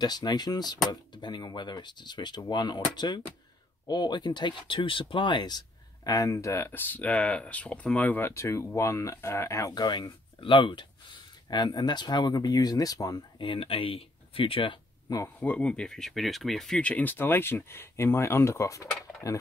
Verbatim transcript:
destinations, depending on whether it's to switch to one or two, or it can take two supplies and uh, uh, swap them over to one uh, outgoing load. And, and that's how we're going to be using this one in a future, well, it won't be a future video, it's going to be a future installation in my Undercroft. And if